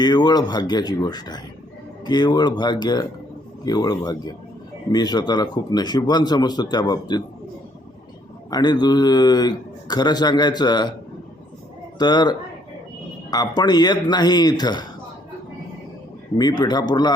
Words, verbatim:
केवळ भाग्याची गोष्ट आहे, केवळ भाग्य, केवळ भाग्य. मी स्वतःला खूप नशीबवान समजतो त्या बाबतीत. आणि दु खरं सांगायचं तर आपण येत नाही इथं. मी पिठापूरला